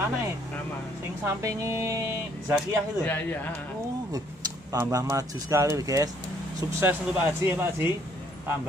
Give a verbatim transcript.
Anak ya? Sama. Sing sampingi Zakiyah itu? Iya, iya. Oh, tambah maju sekali guys. Sukses untuk Pak Haji ya Pak Haji. Tambah